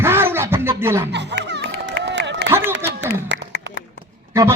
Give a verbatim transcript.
Taruhlah pendidikan. Haduh kapten.